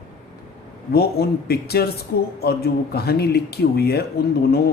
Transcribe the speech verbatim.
वो उन पिक्चर्स को और जो वो कहानी लिखी हुई है उन दोनों